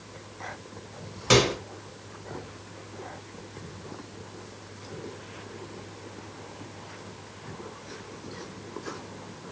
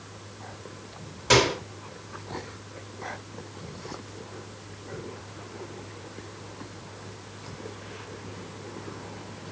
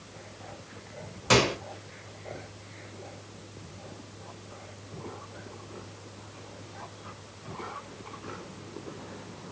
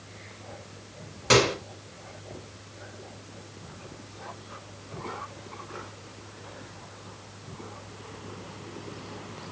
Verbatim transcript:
(no speech)